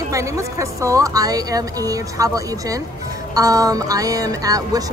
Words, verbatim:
My name is Crystal. I am a travel agent. Um, I am at Wish